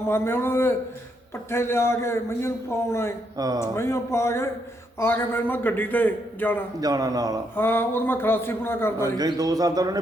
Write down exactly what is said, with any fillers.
ਮਾਮੇ ਉਹਨਾਂ ਦੇ ਪੱਠੇ ਲਿਆ ਕੇ ਮਈਆਂ ਨੂੰ ਪਾਉਣਾ ਹੈ ਮਈਆਂ ਪਾ ਕੇ ਆ ਕੇ ਫਿਰ ਮੈਂ ਗੱਡੀ ਤੇ ਜਾਣਾ ਜਾਣਾ ਨਾਲ ਹਾਂ ਉਹ ਮੈਂ ਖਲਾਸੀ ਪੁਣਾ ਕਰਦਾ ਜੀ ਦੋ ਸਾਲ ਤਾਂ ਉਹਨਾਂ ਨੇ